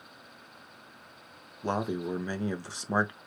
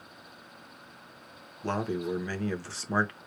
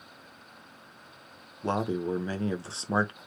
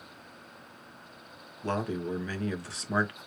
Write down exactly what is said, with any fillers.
lobby were many of the smart